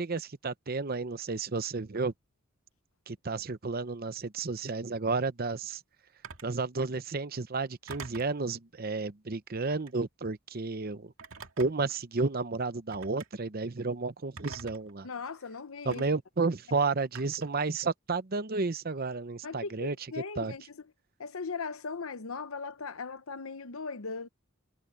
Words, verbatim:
brigas que tá tendo aí, não sei se você viu, que tá circulando nas redes sociais agora das, das adolescentes lá de quinze anos é, brigando porque uma seguiu o namorado da outra e daí virou uma confusão lá. Nossa, não vi. Tô meio por fora disso, mas só tá dando isso agora no Instagram, TikTok. Gente, essa geração mais nova, ela tá, ela tá meio doida.